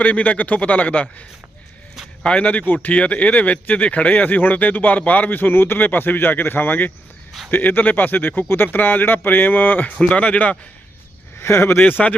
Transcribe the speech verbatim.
ਪ੍ਰੇਮੀ ਦਾ ਕਿੱਥੋਂ ਪਤਾ ਲੱਗਦਾ। ਆ ਇਹਨਾਂ ਦੀ ਕੋਠੀ ਆ ਤੇ ਇਹਦੇ ਵਿੱਚ ਦੇ ਖੜੇ ਆ ਅਸੀਂ ਹੁਣ, ਤੇ ਇਹ ਤੋਂ ਬਾਅਦ ਬਾਹਰ ਵੀ ਤੁਹਾਨੂੰ ਉਧਰਲੇ ਪਾਸੇ ਵੀ ਜਾ ਕੇ ਦਿਖਾਵਾਂਗੇ। ਤੇ ਇੱਧਰਲੇ ਪਾਸੇ ਦੇਖੋ ਕੁਦਰਤ ਨਾਲ ਜਿਹੜਾ ਪ੍ਰੇਮ ਹੁੰਦਾ ਨਾ, ਜਿਹੜਾ ਵਿਦੇਸ਼ਾਂ 'ਚ